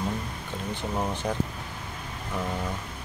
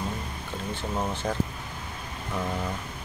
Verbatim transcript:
Kali ini saya mau share uh,